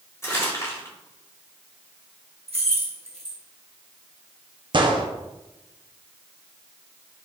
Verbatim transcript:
(no speech)